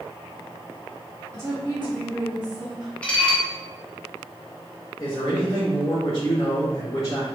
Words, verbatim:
I don't need to be rude, sir. Is there anything more which you know and which I